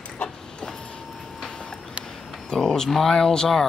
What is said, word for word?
Those miles are